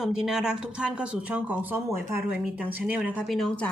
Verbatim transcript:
ผู้ชมที่น่ารักทุกท่านก็สู่ช่องของซ้อมหมวยพารวยมีตังค์ชาแนลนะคะพี่น้องจ๋า